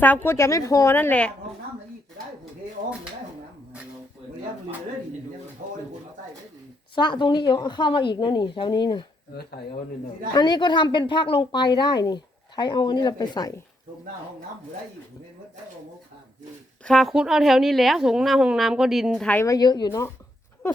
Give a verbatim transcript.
สาวกลัวจะไม่พอนั่นแหละสระตรงนี้เข้ามาอีกนะนี่แถวนี้นะอันนี้ก็ทำเป็นพักลงไปได้นี่ไทยเอาอันนี้เราไปใส่ขาขุดเอาแถวนี้แล้วสงหน้าห้องน้ำก็ดินไถไว้เยอะอยู่เนาะ